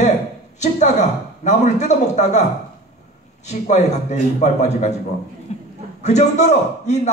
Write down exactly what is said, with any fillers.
씹다가 나무를 뜯어먹다가 치과에 갔대. 이빨 빠져가지고. 그 정도로 이